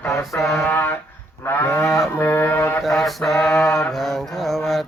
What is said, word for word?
ตัสสะนะโมตัสสะภะคะวะ